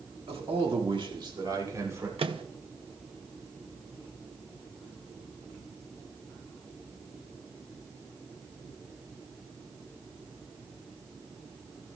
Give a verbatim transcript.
of all the wishes that I can for...